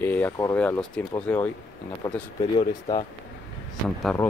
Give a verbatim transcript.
eh, acorde a los tiempos de hoy. En la parte superior está Santa Rosa.